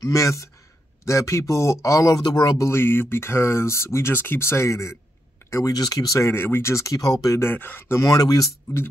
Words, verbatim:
myth that people all over the world believe because we just keep saying it. And we just keep saying it. And we just keep hoping that the more that we